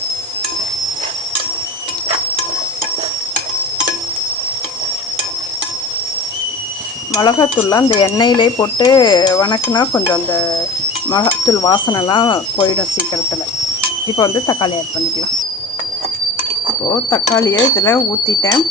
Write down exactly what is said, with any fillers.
மிளகாத்தூள்லாம் அந்த எண்ணெயிலே போட்டு வணக்கினா கொஞ்சம் அந்த மிளகாத்தூள் வாசனைலாம் போயிடும் சீக்கிரத்தில். இப்போ வந்து தக்காளி ஆட் பண்ணிக்கலாம். இப்போது தக்காளியை இதில் ஊற்றிட்டேன்.